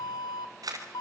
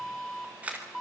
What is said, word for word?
(no speech)